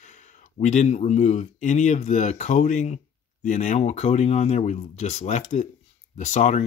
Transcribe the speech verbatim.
We didn't remove any of the coating, the enamel coating on there. We just left it. The soldering